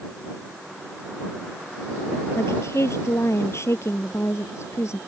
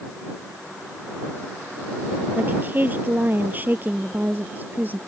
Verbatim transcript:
like a caged lion shaking the bars of his prison.